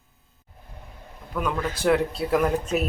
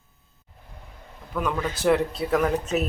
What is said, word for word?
അപ്പോൾ നമ്മുടെ ചുരക്കൊക്കെ നല്ല ക്ലീൻ